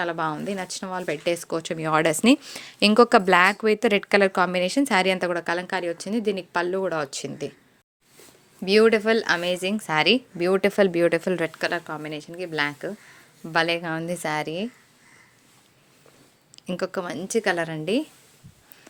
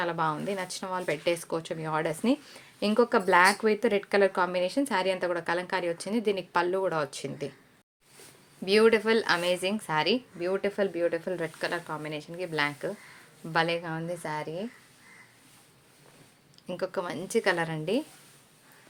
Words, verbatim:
చాలా బాగుంది. నచ్చిన వాళ్ళు పెట్టేసుకోవచ్చు మీ ఆర్డర్స్ని. ఇంకొక black with red colour combination, sari అంతా కూడా కలంకారీ వచ్చింది. దీనికి పళ్ళు కూడా వచ్చింది. Beautiful amazing sari, beautiful beautiful red colour కాంబినేషన్కి బ్లాక్, భలేగా ఉంది శారీ. ఇంకొక మంచి కలర్ అండి,